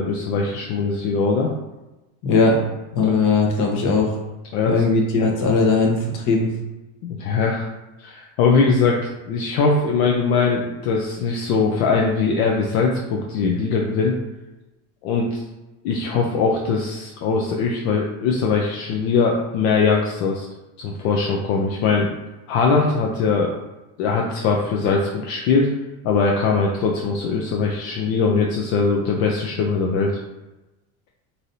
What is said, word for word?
österreichische Bundesliga, oder? Ja, aber glaube ich auch. Ja, irgendwie die hat es alle dahin vertrieben. Ja, aber wie gesagt, ich hoffe im Allgemeinen, dass nicht so Vereine wie R B Salzburg die Liga gewinnen. Und ich hoffe auch, dass aus der Österreich- österreichischen Liga mehr Youngsters zum Vorschau kommen. Ich meine, Haaland hat ja, er hat zwar für Salzburg gespielt, aber er kam halt trotzdem aus der österreichischen Liga und jetzt ist er so der beste Stürmer der Welt.